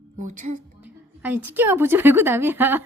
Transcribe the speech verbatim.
뭐 찾... 아니 치킨만 보지 말고 남이야.